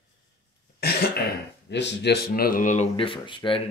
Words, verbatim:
This is just another little different strategy.